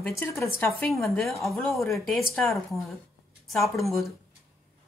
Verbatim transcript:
வச்சிருக்கிற ஸ்டஃபிங் வந்து அவ்வளோ ஒரு டேஸ்ட்டாக இருக்கும் அது சாப்பிடும்போது.